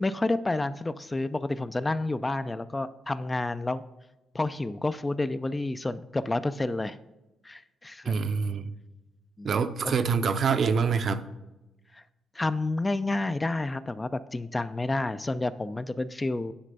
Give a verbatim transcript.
ไม่ค่อยได้ไปร้านสะดวกซื้อปกติผมจะนั่งอยู่บ้านเนี่ยแล้วก็ทำงานแล้วพอหิวก็ฟู้ดเดลิเวอรี่ส่วนเกือบร้อยเปอร์เซ็นต์เลยอืมแล้วเคยทำกับข้าวเองบ้างไหมครับทำง่ายๆได้ครับแต่ว่าแบบจริงจังไม่ได้ส่วนใหญ่ผมมันจะเป็นฟิล